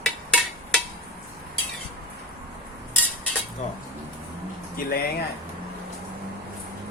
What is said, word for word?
ก็กินแรงอ่ะ